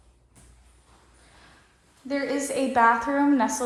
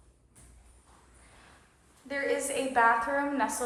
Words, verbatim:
There is a bathroom nestled